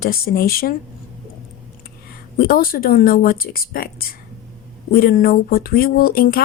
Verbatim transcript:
destination, we also don't know what to expect. We don't know what we will encounter